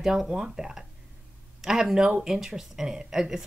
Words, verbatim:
don't want that. I have no interest in it. It's